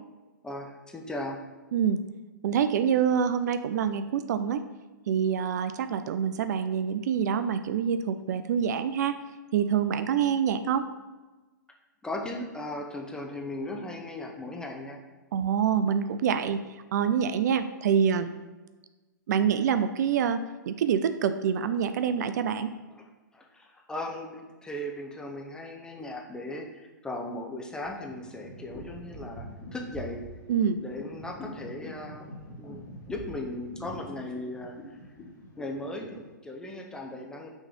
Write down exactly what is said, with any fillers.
Ờ, xin chào. Ừm, mình thấy, kiểu như, ơ, hôm nay cũng là ngày cuối tuần ấy, thì, ờ, chắc là tụi mình sẽ bàn về những cái gì đó mà, kiểu như, thuộc về thư giãn ha. Thì thường bạn có nghe nhạc hông? Có chứ, ờ, thường thường thì mình rất hay nghe nhạc mỗi ngày nha. Ồ, mình cũng vậy. Ờ, như vậy nha, thì, ờ, bạn nghĩ là một cái, ơ những cái điều tích cực gì mà âm nhạc có đem lại cho bạn? Ờm, thì bình thường mình hay nghe nhạc để vào mỗi buổi sáng thì mình sẽ, kiểu, giống như là, thức dậy Ừm. để nó có thể, a, ừm, giúp mình có một ngày, à, ngày mới, ừm, kiểu, giống như tràn đầy năng